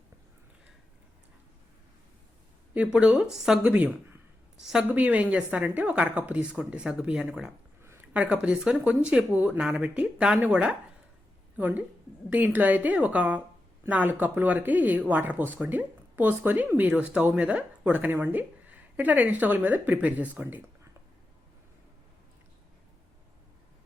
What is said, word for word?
ఇప్పుడు సగ్గుబియ్యం సగ్గుబియ్యం ఏం చేస్తారంటే ఒక అరకప్పు తీసుకోండి. సగ్గుబియ్యాన్ని కూడా అరకప్పు తీసుకొని కొంచెంసేపు నానబెట్టి దాన్ని కూడా ఇవ్వండి. దీంట్లో అయితే ఒక నాలుగు కప్పుల వరకు వాటర్ పోసుకోండి. పోసుకొని మీరు స్టవ్ మీద ఉడకనివ్వండి. ఇట్లా రెండు స్టవ్ల మీద ప్రిపేర్ చేసుకోండి.